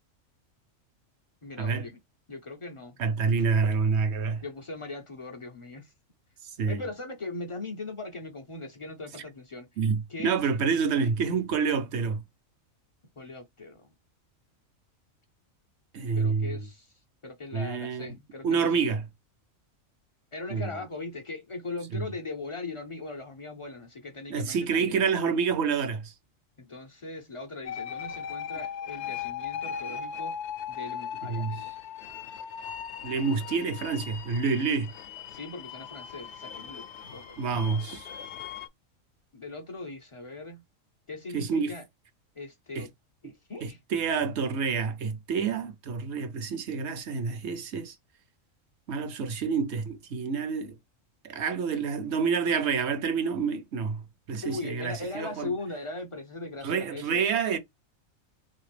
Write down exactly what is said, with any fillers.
A Mira, yo, ver, yo creo que no. Catalina de Aragón, nada que Yo ver. puse María Tudor, Dios mío. Eh, pero Sí. sabes que me estás mintiendo para que me confunda, así que no te voy a prestar atención. ¿Qué No, es pero perdí yo también. ¿Qué es un coleóptero? coleóptero? Creo que Eh, es, creo que es la, la eh, C, creo que es una la C. hormiga. Era un Uh, escarabajo, ¿viste? Es que el coleóptero de, sí. de volar y una hormiga, bueno, las hormigas vuelan, así que Eh, Sí, técnicamente creí que eran también. las hormigas voladoras. Entonces, la otra dice, ¿dónde se encuentra el yacimiento arqueológico del... Ah, ya, listo. Le Moustier de Francia. Le, le. Sí, porque suena francés, saquenlo. Vamos. Del otro dice, a ver, ¿qué ¿Qué significa? significa este... ¿Qué? Estea torrea? Estea torrea. Presencia de grasas en las heces. Mala absorción intestinal. Algo de la. Dominar diarrea. A ver, término. me- No. Muy Presencia de bien, era, grasas. era Quedo la con. segunda, era de presencia de grasa en las Re- heces. rea de.